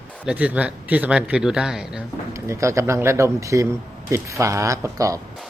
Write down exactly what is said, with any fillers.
และที่ที่สำคัญคือดูได้นะนี่ก็กำลังระดมทีมปิดฝาประกอบ